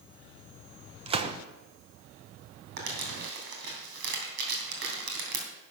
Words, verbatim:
(no speech)